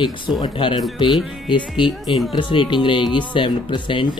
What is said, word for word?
एक सौ अठारह रुपये। इसकी इंटरेस्ट रेटिंग रहेगी सेवन परसेंट।